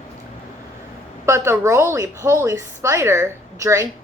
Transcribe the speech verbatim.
But the roly-poly spider drank